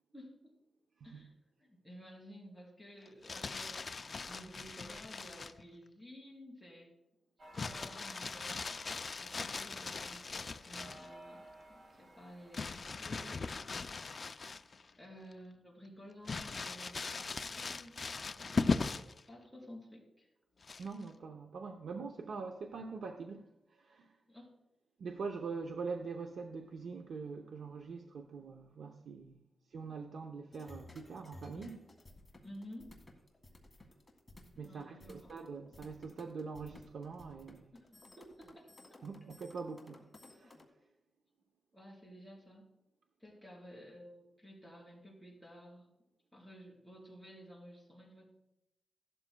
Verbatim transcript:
J'imagine parce que, heu, le bricolage, la cuisine, c'est trois univers complètement différents. C'est pas l'électricité, heu, le bricolage, heu, c'est pas trop son truc. Non, non, pas, pas vraiment. Mais bon, c'est pas, c'est pas incompatible. Des fois, je, re- je relève des recettes de cuisine que, que j'enregistre pour euh, voir si, si on a le temps de les faire euh, plus tard en famille. Mhm. Mais ça Ouais, reste au d'accord. stade, ça reste au stade de l'enregistrement et on fait pas beaucoup. Ouais, c'est déjà ça. Peut-être qu'avec euh, plus tard, un peu plus tard, tu vas re- retrouver les enregistrements, tu vas